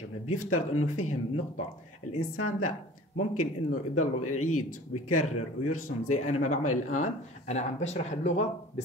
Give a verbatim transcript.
بيفترض انه فهم نقطة. الانسان لا، ممكن انه يضل يعيد ويكرر ويرسم زي انا ما بعمل الان. انا عم بشرح اللغة